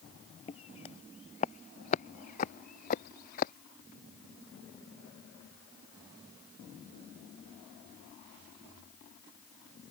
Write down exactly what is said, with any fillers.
(no speech)